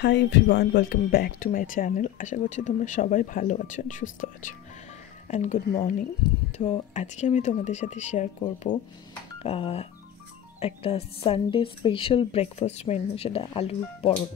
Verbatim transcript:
High everyone welcome back to my channel. आशा करছি তোমরা সবাই ভালো আছো সুস্থ আছো एंड गुड मर्निंग। तो আজকে আমি তোমাদের সাথে শেয়ার করব একটা সানডে স্পেশাল ব্রেকফাস্ট মেনু, সেটা আলু পরোটা।